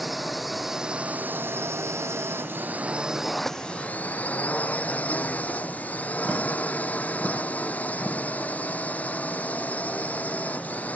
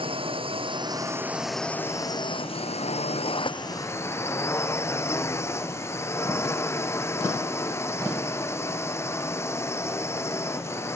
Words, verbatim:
(no speech)